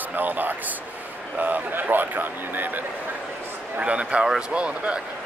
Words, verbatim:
Mellanox, um, Broadcom, you name it. Redundant power as well in the back.